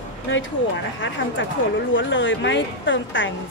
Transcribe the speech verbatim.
เนยถั่วนะคะทำจากถั่วล้วนๆเลยไม่เติมแต่ง